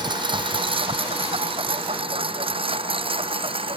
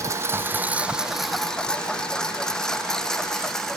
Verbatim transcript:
(no speech)